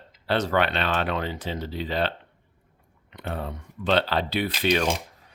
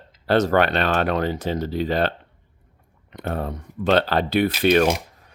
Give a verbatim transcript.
as of right now, I don't intend to do that. Um, but I do feel